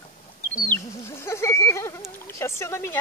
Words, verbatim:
Сейчас все на меня.